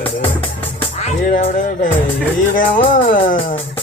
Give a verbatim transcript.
ఈడేమో